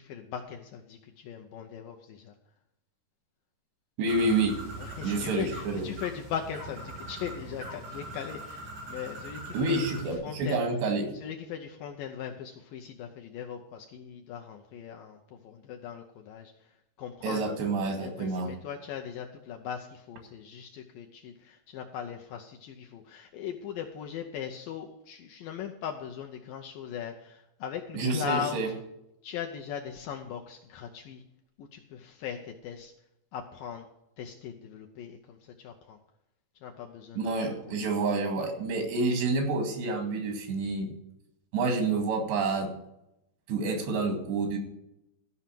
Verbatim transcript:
Tu fais le back-end, ça veut dire que tu es un bon DevOps déjà. Oui, oui, oui. Je fais, je fais. Si tu fais du back-end, ça veut dire que tu es déjà bien calé. Mais celui qui oui, fait je, du je suis quand même calé. Celui qui fait du front-end va un peu souffrir s'il doit faire du DevOps parce qu'il doit rentrer en profondeur dans le codage, comprendre exactement, les exactement. principes. Et toi, tu as déjà toute la base qu'il faut. C'est juste que tu, tu n'as pas l'infrastructure qu'il faut. Et pour des projets perso, tu, tu n'as même pas besoin de grand-chose. Hein. Avec le je cloud, sais, je sais. Tu as déjà des sandbox gratuits où tu peux faire tes tests, apprendre, tester, développer et comme ça tu apprends. Tu n'as pas besoin de... Non, je vois, je vois. Mais et je n'ai pas aussi envie de finir. Moi, je ne me vois pas tout être dans le code